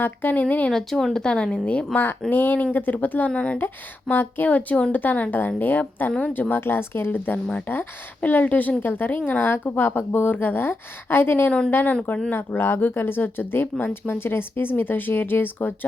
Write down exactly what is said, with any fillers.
అక్క అనింది నేను వచ్చి వండుతాననింది. మా నేను ఇంకా తిరుపతిలో ఉన్నానంటే మా అక్కే వచ్చి వండుతానంటదండి. తను జుమ్మా క్లాస్కి వెళ్ళొద్దు అనమాట, పిల్లలు ట్యూషన్కి వెళ్తారు. ఇంకా నాకు పాపకు బోర్ కదా, అయితే నేను వండాను అనుకోండి నాకు వ్లాగ్ కలిసి వచ్చుద్ది, మంచి మంచి రెసిపీస్ మీతో షేర్ చేసుకోవచ్చు.